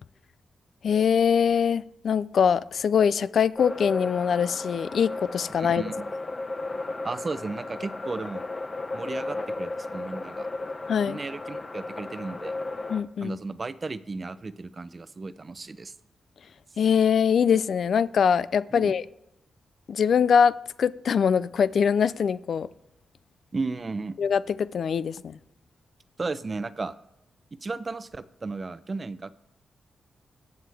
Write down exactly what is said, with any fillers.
へえ、なんかすごい社会貢献にもなるし、いいことしかうん。ないですね。あ、そうですね。なんか結構でも盛り上がってくれて、そのみんなが。みんなはい。やる気持ってやってくれてるので、うんうん。なんだ、そのバイタリティに溢れてる感じがすごい楽しいです。ええ、いいですね。なんかやっぱうん。り自分が作ったものがこうやっていろんな人にこうんうんううん。広がっていくっていうのはいいですね。そうですね。なんか、一番楽しかったのが、去年学